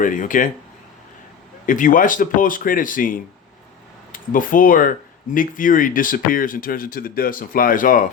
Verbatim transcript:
already, okay? If you watch the post-credit scene, before Nick Fury disappears and turns into the dust and flies off,